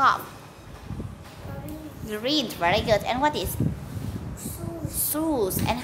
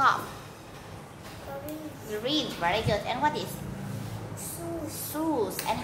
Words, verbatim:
Top. Green. Very good. And what is? Shoes. Shoes. And